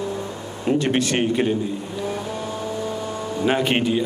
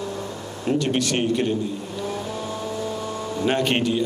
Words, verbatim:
njibisi keleni nakidi